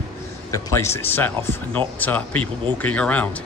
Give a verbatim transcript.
the place itself, not uh, people walking around.